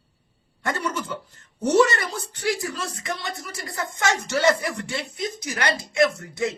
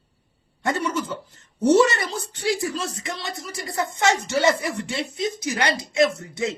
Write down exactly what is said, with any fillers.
Hadi murikudzwa. Urere mu street rinozikama tinotengesa five dollars every day, fifty rand every day.